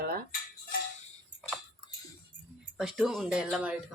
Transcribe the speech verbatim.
first ಉಂಡೆ ಎಲ್ಲ ಮಾಡಿಟ್ಕೊಂಡು